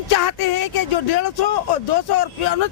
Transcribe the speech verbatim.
चाहते हैं कि जो डेढ़ सौ और दो सौ रुपया